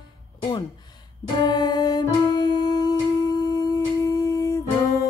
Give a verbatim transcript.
Un, re, mi.